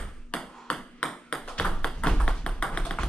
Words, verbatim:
(no speech)